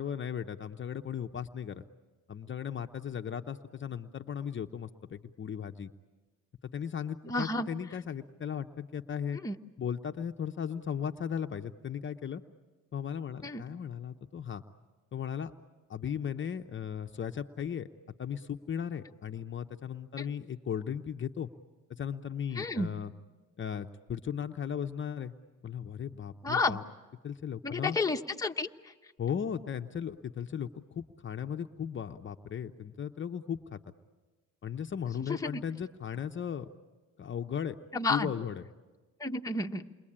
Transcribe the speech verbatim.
नाही भेटत. आमच्याकडे कोणी उपास नाही करत. आमच्याकडे माताचा जगराता असतो त्याच्यानंतर पण आम्ही जेवतो मस्तपैकी पोळी-भाजी. तर त्यांनी सांगितलं हां, का हां. त्यांनी काय सांगितलं त्याला वाटतं, की आता हे हं. बोलतात हे थोडंसं अजून संवाद साधायला पाहिजे. त्यांनी काय केलं, तो आम्हाला म्हणाला, हं. काय म्हणाला होता तो? हां. तो म्हणाला, "अभी मैंने अ, सोया चाप खाई है. आता मी सूप पिणार आहे आणि मग त्याच्यानंतर हं. मी एक कोल्ड ड्रिंक घेतो. त्याच्यानंतर मी अ, हं. अ, चुरचुर नान खायला बसणार आहे." म्हणलं, "अरे बाप रे हां. बाप! तिथलचे लोकं म्हणजे ना" त्याची लिस्टच होती? हो, त्यांचे लो तिथलचे लोकं खूप खाण्यामध्ये खूप बा बापरे! त्यांचं ते लोकं खूप खातात. म्हणजे असं म्हणू नये, पण त्यांचं खाण्याचं अवघड आहे. खूप कमाल. अवघड आहे.